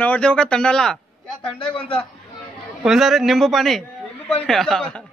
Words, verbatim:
आवडते का थंडाला? क्या थंड आहे? कोणता कोणता रे? निंबू पाणी. निंबू पाणी